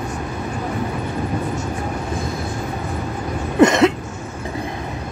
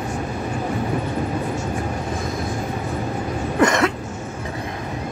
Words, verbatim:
(no speech)